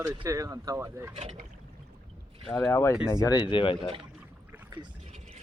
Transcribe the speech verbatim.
થવા જાય તારે આવાય જ નહીં, ઘરે જ રહેવાય તારે.